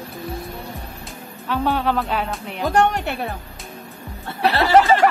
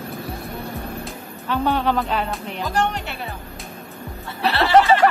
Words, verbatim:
Ang mga kamag-anak na yan. Huwag kang umay, teka lang.